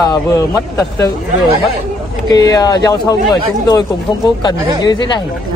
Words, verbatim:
À, vừa mất trật tự, vừa mất khi uh, giao thông mà chúng tôi cũng không có cần phải như thế này.